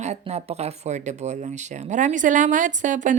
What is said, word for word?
at napaka-affordable lang siya. Maraming salamat sa pan